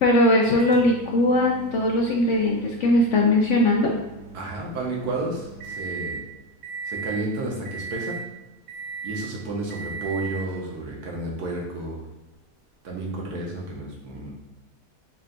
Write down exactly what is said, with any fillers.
Pero eso lo licúa todos los ingredientes que me estás mencionando. Ajá, van licuados, se, se calientan hasta que espesa y eso se pone sobre pollo, sobre carne de puerco, también con res, aunque no es muy,